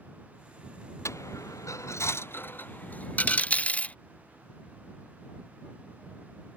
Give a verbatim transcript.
(no speech)